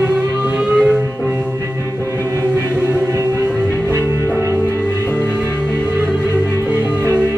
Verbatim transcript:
(no speech)